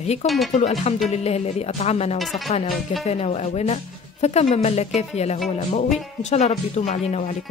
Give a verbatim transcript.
هيكم نقول الحمد لله الذي أطعمنا وسقانا وكفانا وآوانا، فكم من لا كافي له ولا مؤوي. إن شاء الله ربي يتوب علينا وعليكم.